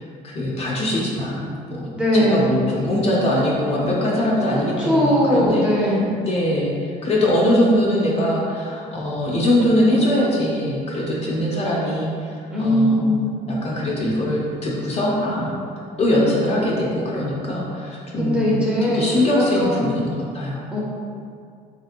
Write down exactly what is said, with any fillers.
그 봐주시지만 뭐 제가 뭐 네. 전공자도 아니고 완벽한 사람도 아니기 때문에 그쵸. 그런데 네. 네 그래도 어느 정도는 내가 어 이 정도는 해 줘야지 그래도 듣는 사람이 어 음. 약간 그래도 이거를 듣고서 아 또 연습을 하게 되고 그러니까 좀 근데 되게 이제 신경 쓰이는 제가 부분인 것 같아요. 어